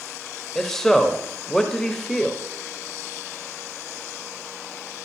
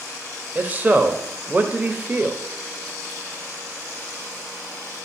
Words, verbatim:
If so, what did he feel?